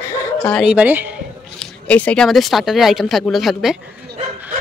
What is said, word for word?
আর এইবারে এই সাইডে আমাদের স্টার্টারের আইটেম থাকগুলো থাকবে।